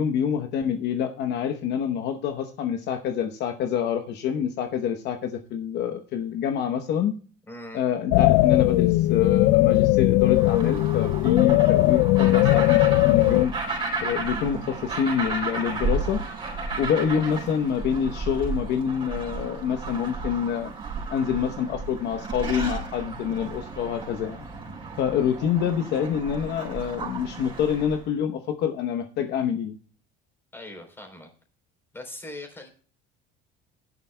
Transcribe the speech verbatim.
يوم بيومه هتعمل إيه، لأ أنا عارف إن أنا النهارده هاصحى من الساعة كذا للساعة كذا، أروح الgym من الساعة كذا للساعة كذا في ال في الجامعة مثلًا. إمم. آآ أنت عارف إن أنا بادرس ماجستير إدارة أعمال، ففي تقريبًا أربع ساعات من اليوم آآ بيكونوا مخصصين لل للدراسة، وباقي اليوم مثلًا ما بين الشغل وما بين مثلًا ممكن أنزل مثلًا أخرج مع أصحابي، مع حد من الأسرة وهكذا يعني. فالروتين ده بيساعدني إن أنا آآ مش مضطر إن أنا كل يوم أفكّر أنا محتاج أعمل إيه. أيوه فاهمك، بس خل